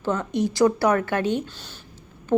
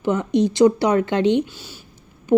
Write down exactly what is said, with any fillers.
ইঁচড় তরকারি,